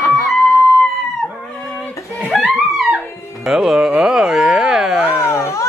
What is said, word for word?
Hello. Oh, yeah.